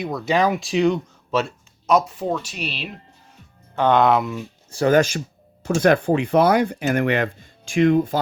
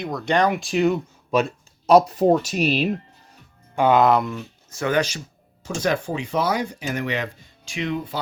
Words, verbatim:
We're down two, but up fourteen. Um, so that should put us at forty-five. And then we have two, five.